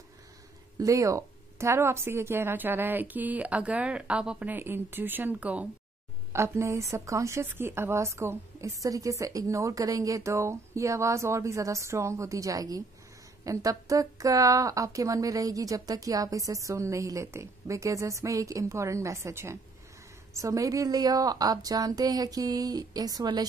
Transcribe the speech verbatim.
लियो, tarot आपसे ये कहना चाह रहा है कि अगर आप अपने इंट्यूशन को, अपने सबकॉन्शियस की आवाज को इस तरीके से इग्नोर करेंगे तो ये आवाज और भी ज्यादा स्ट्रांग होती जाएगी। एंड तब तक आपके मन में रहेगी जब तक कि आप इसे सुन नहीं लेते, बिकॉज इसमें एक इम्पोर्टेंट मैसेज है। सो मे बी लियो, आप जानते हैं कि इस रिलेशन